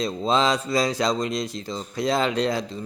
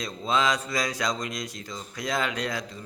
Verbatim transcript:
ဝါစလန်ရှာဖွေလေးရှိသောဖရာလျာသူ